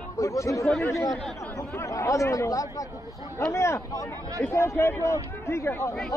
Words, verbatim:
Come here. It's okay, bro. ठीक है.